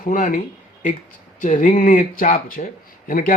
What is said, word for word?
ખૂણાની એક રિંગની એક ચાપ છે એને ક્યાં